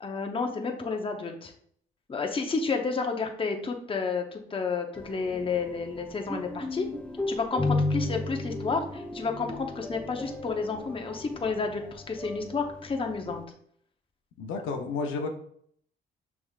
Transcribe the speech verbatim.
Heu, non, c'est même pour les adultes. Bah, si si tu as déjà regardé toutes, heu, toutes, heu, toutes les les les les saisons et les parties, tu vas comprendre plus, heu, plus l'histoire. Tu vas comprendre que ce n'est pas juste pour les enfants, mais aussi pour les adultes, parce que c'est une histoire très amusante. D'accord, moi j'ai